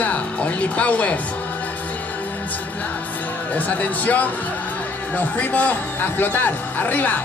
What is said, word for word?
Only Powers. Esa tensión, nos fuimos a flotar. Arriba.